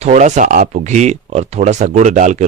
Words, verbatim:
थोड़ा सा आप घी और थोड़ा सा गुड़ डाल के